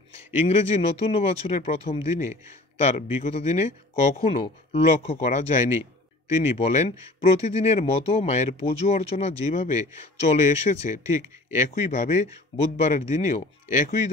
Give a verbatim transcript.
ইংরেজি নতুন বছরের প্রথম দিনে তার বিগত দিনে কখনো লক্ষ্য করা যায়নি। তিনি বলেন, প্রতিদিনের মতো মায়ের পুজো অর্চনা যেভাবে চলে এসেছে ঠিক একইভাবে বুধবারের দিনেও একই